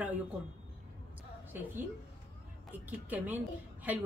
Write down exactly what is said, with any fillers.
رايكم؟ شايفين الكيك كمان حلو